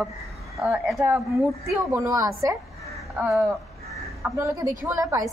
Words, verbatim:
এটা মূৰ্তিও বনোৱা আছে আপোনালোকে দেখিবলৈ পাইছে।